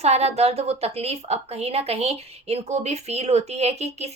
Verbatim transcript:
सारा दर्द वो तकलीफ़ अब कहीं न कहीं इनको भी फ़ील होती है कि किस